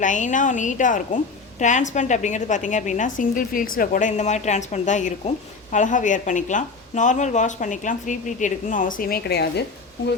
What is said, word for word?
லைனாக நீட்டாக இருக்கும். டிரான்ஸ்பரண்ட் அப்படிங்கிறது பார்த்திங்க அப்படின்னா சிங்கிள் ஃப்ளீட்ஸில் கூட இந்த மாதிரி டிரான்ஸ்பரண்ட் தான் இருக்கும். அழகாக வியர் பண்ணிக்கலாம். நார்மல் வாஷ் பண்ணிக்கலாம். ஃப்ரீ ப்ளீட் எடுக்கணும்னு அவசியமே கிடையாது. உங்களுக்கு